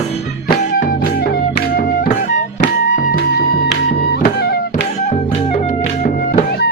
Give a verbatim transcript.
(no speech)